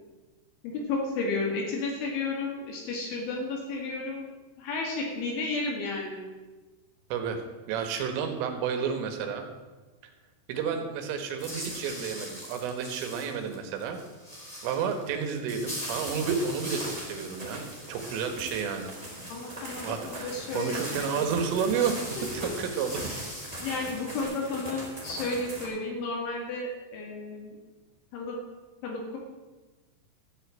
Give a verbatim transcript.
Çünkü çok seviyorum. Eti de seviyorum, işte şırdanı da seviyorum. Her şekliyle yerim yani. Tabii. Ya şırdan ben bayılırım mesela. Bir de ben mesela şırdanı hiç yerinde yemedim. Adana'da hiç şırdan yemedim mesela. Ama Denizli'de yedim. Ha, onu, bile- onu bile çok seviyorum ya. Çok güzel bir şey yani. Ama sana Bak, burada şöyle, konuşurken ağzım sulanıyor. Çok kötü oldu. yani bu konuda sana şöyle söyleyeyim. Normalde e, kalıp, kalıp